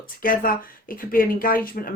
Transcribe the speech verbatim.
together. It could be an engagement, a